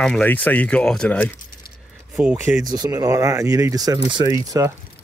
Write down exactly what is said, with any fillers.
family, say you've got, I don't know, four kids or something like that, and you need a seven-seater,